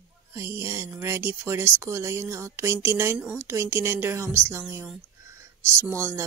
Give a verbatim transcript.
Ayan, ready for the school. Ayun nga, oh, twenty-nine, oh, twenty-nine dirhams lang yung small na